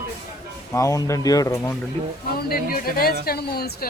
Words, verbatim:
Mountain Dew or Mountain Dew? Mountain Dew, taste and monster.